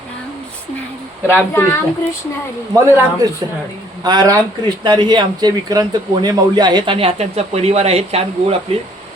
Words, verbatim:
रामकृष्ण हरी मौली रामकृष्ण हरी. रामकृष्ण हरी हे आमचे विक्रांत कोणे माऊली आहेत आणि हा त्यांचा परिवार आहे. छान गोड आपली